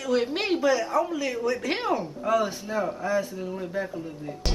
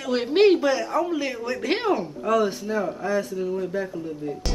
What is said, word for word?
with me, but I'm lit with him. Oh snap, I accidentally went back a little bit.